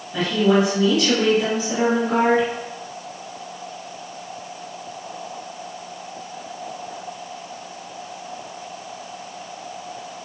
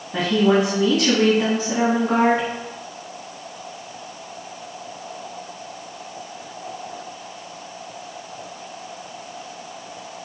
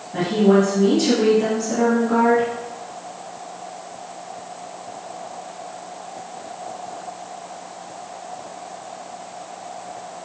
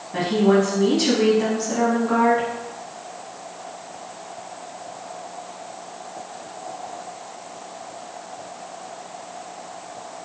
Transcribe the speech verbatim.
But he wants me to read them, said Ermengarde.